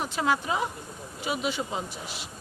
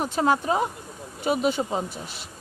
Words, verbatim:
হচ্ছে মাত্র চোদ্দোশো পঞ্চাশ।